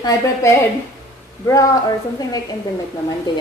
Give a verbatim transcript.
I prepared bra or something like intimate naman. Kaya